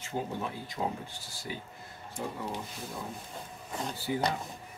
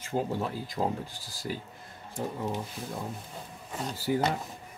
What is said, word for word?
each one, well not each one, but just to see. So oh, I'll put it on. Can you see that?